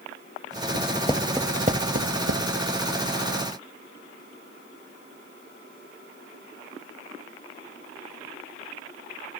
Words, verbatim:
(no speech)